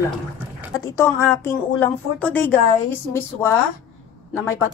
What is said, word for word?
At ito ang aking ulam for today guys, miswa na may